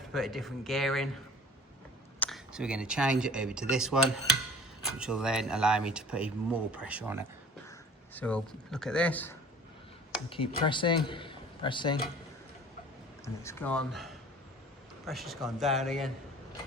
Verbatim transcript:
Put a different gear in. So we're going to change it over to this one, which will then allow me to put even more pressure on it. So we'll look at this and keep pressing, pressing, and it's gone. Pressure's gone down again.